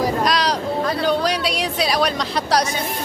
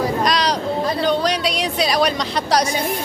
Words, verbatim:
اه ونوين بدنا ينزل اول محطة؟